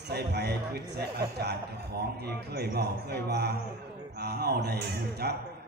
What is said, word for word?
ใส่ไผ่ขึ้นใส่อาจารย์ของที่เคยเว้าเคยว่าเฮาได้รู้จัก